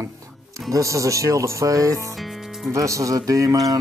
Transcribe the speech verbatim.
This is a shield of faith. This is a demon.